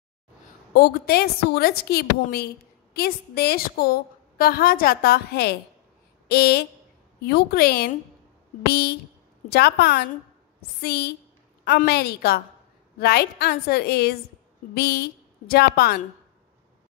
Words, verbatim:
उगते सूरज की भूमि किस देश को कहा जाता है? ए Ukraine, B Japan, C America. Right answer is B Japan.